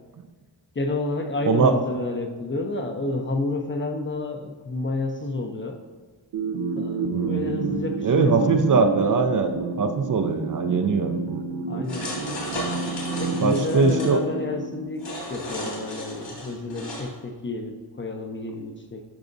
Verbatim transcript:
Genel olarak aynı Ona malzemeler yapılıyor da ı, hamuru falan da mayasız oluyor. Da- Böyle hızlıca evet, pişirebiliyor. hafif zaten, aynen. Hafif oluyor ya, yeniyor. Aynen. Başka Bizimkiler de işte beraber yersin diye küçük yapıyorum böyle. Hani hızlıca bir tek tek yiyelim, koyalım, yiyelim içine.